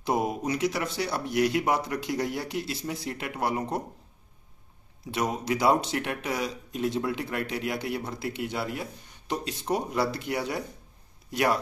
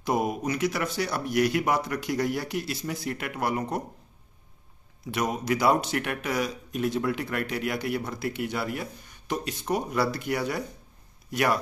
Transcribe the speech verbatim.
तो उनकी तरफ से अब यही बात रखी गई है कि इसमें सीटेट वालों को, जो विदाउट सीटेट एलिजिबिलिटी क्राइटेरिया के ये भर्ती की जा रही है, तो इसको रद्द किया जाए या